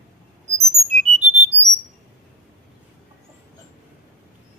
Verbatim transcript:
(no speech)